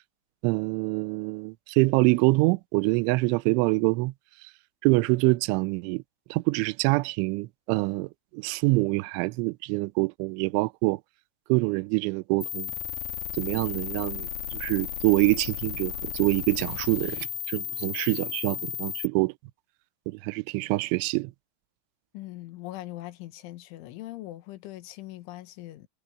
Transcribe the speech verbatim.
嗯，非暴力沟通，我觉得应该是叫非暴力沟通。这本书就是讲你，它不只是家庭，呃，父母与孩子之间的沟通，也包括各种人际之间的沟通，怎么样能让你就是作为一个倾听者和作为一个讲述的人，这种不同的视角需要怎么样去沟通，我觉得还是挺需要学习的。嗯，我感觉我还挺欠缺的，因为我会对亲密关系